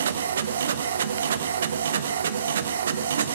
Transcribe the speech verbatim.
(no speech)